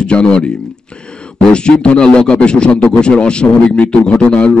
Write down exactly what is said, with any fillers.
জানুয়ারি। পশ্চিম থানা লকআপে সুশান্ত ঘোষের অস্বাভাবিক মৃত্যুর ঘটনার